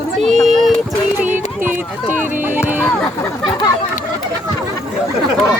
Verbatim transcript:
Cheese.